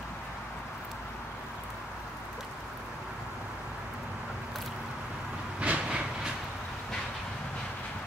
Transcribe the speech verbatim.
(no speech)